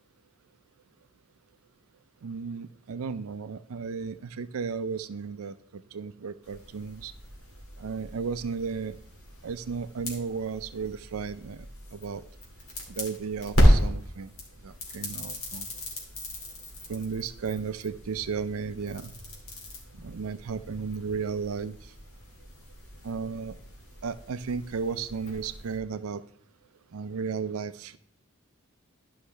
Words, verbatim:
Mm, I don't know. I, I think I always knew that cartoons were cartoons. I, I wasn't really, I, was not, I never was really frightened about the idea of something that came out from, from this kind of fictitious media that might happen in real life. Uh, I, I think I was only scared about uh, real life